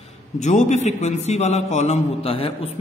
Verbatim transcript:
जो भी फ्रीक्वेंसी वाला कॉलम होता है उसमें